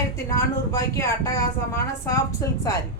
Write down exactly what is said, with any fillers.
ஆயிரத்தி நானூறு ரூபாய்க்கு அட்டகாசமான சாஃப்ட் சில்க் சாரி.